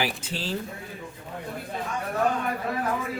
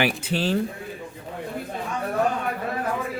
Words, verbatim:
nineteen.